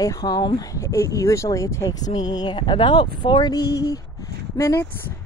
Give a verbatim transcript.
home, it usually takes me about forty minutes